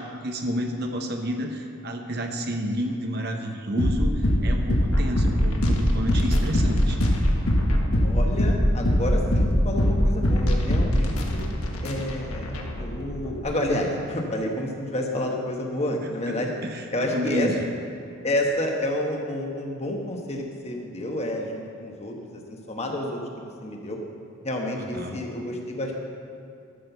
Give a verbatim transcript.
porque esse momento da nossa vida, apesar de ser lindo e maravilhoso, é um pouco tenso, um pouco preocupante e estressante. Olha, agora sim falou uma coisa boa, realmente. É, eu... Agora, aliás, eu falei como se não tivesse falado coisa boa, né? Na verdade, eu acho que essa, essa é um, um, um bom conselho que você me deu, é junto com os outros, assim, somado aos outros que você me deu. Realmente, esse Aham. eu gostei bastante.